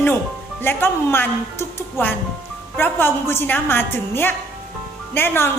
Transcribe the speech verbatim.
หนุกและก็มันทุกๆวันเพราะพอคุณครูชินะมาถึงเนี้ยแน่นอน